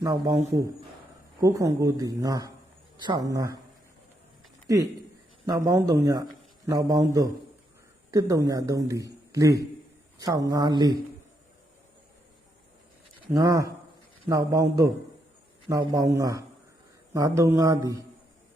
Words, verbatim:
Now Banku, go con go di nga, chang nga. Di, now bound down ya, now bound do. Did down ya down di, li, chang nga li. Nga, now bound do, now bound nga. Nga do nga di,